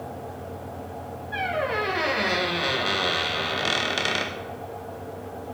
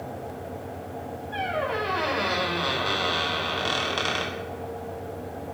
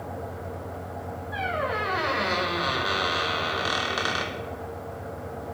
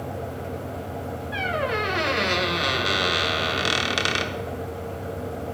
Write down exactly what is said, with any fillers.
(no speech)